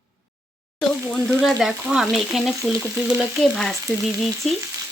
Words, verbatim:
তো বন্ধুরা দেখো আমি এখানে ফুলকপিগুলোকে ভাজতে দিয়ে দিয়েছি।